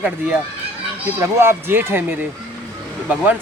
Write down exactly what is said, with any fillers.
कर दिया कि प्रभु आप जेठ हैं मेरे, तो भगवान